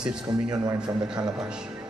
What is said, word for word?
It's communion wine from the calabash.